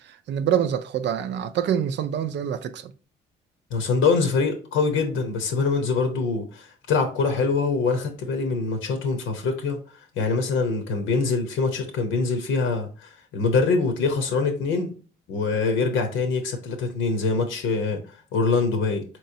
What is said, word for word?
ان بيراميدز هتاخدها، يعني اعتقد ان صن داونز هي اللي هتكسب. هو صن داونز فريق قوي جدا، بس بيراميدز برضو بتلعب كرة حلوة، وانا خدت بالي من ماتشاتهم في افريقيا. يعني مثلا كان بينزل في ماتشات كان بينزل فيها المدرب وتلاقيه خسران اتنين ويرجع تاني يكسب تلاتة اتنين، زي ماتش آه، اورلاندو باين.